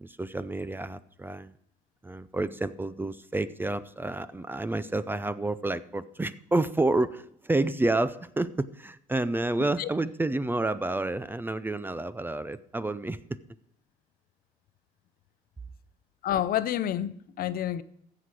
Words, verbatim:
in social media apps, right? And for example, those fake jobs. Uh, I myself, I have worked for like for three or four fake jobs, and uh, well, I will tell you more about it. I know you're gonna laugh about it, about me. Oh, what do you mean? I didn't get.